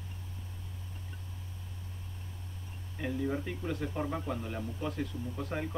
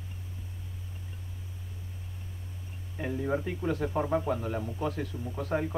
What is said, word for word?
El divertículo se forma cuando la mucosa y submucosa del